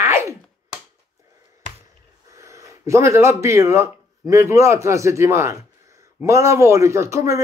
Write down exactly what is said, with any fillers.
Mi sto mettendo la birra, mi è durata una settimana, ma la vodka come